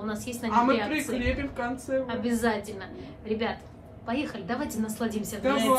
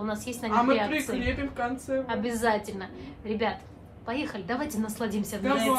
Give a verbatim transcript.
У нас есть на них а мы прикрепим в конце. Обязательно. Ребят, поехали, давайте насладимся.